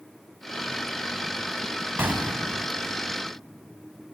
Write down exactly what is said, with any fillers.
(no speech)